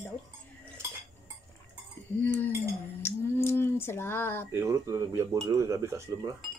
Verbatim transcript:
daun. Hmm, hmm, sedap. Eh, urut lebih jabur dulu, tapi kasih lemah.